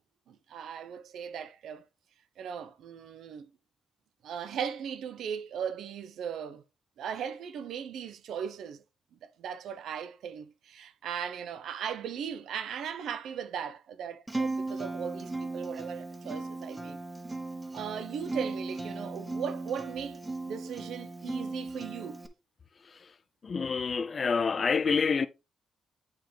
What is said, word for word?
I would say that, uh, you know, mm, uh, help me to take uh, these, uh, uh, help me to make these choices. Th- that's what I think. And, you know, I, I believe, a- and I'm happy with that, that uh, because of all these people, whatever choices I make. Uh, you tell me, like, you know, what, what makes decision easy for you? Mm, uh, I believe